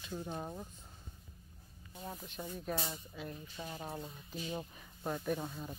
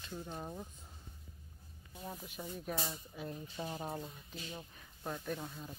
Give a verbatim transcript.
two dollars. I want to show you guys a five dollar deal, but they don't have the